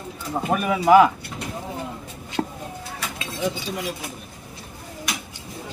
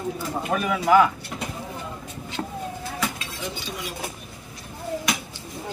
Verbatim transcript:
கொள்ளு வேணுமா?